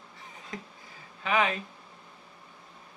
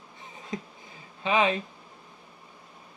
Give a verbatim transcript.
Hi.